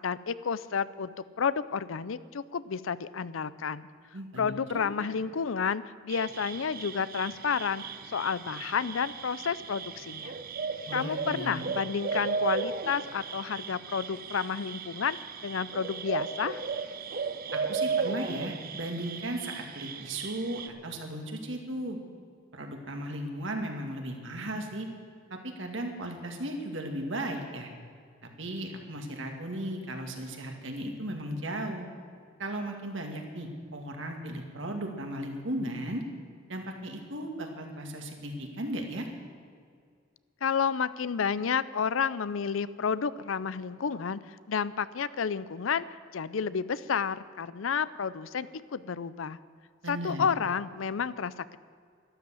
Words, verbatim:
dan EcoCert untuk produk organik cukup bisa diandalkan. Hmm, Produk lanjut. ramah lingkungan biasanya juga transparan soal bahan dan proses produksinya. Kamu pernah Oh. bandingkan kualitas atau harga produk ramah lingkungan dengan produk biasa? Aku sih pernah ya bandingkan saat beli tisu atau sabun cuci itu. Produk ramah lingkungan memang lebih mahal sih, tapi kadang kualitasnya juga lebih baik ya. Tapi aku masih ragu nih kalau selisih harganya itu memang jauh. Kalau makin banyak nih orang pilih produk ramah lingkungan, dampaknya itu bakal terasa signifikan nggak ya? Kalau makin banyak orang memilih produk ramah lingkungan, dampaknya ke lingkungan jadi lebih besar karena produsen ikut berubah. Satu Benar. orang memang terasa